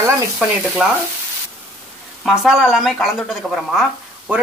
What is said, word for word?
நல்லா மிக்ஸ் பண்ணி விட்டுக்கலாம். மசாலா எல்லாமே கலந்து விட்டதுக்கு அப்புறமா ஒரு